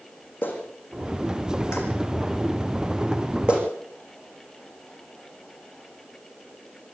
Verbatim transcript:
(no speech)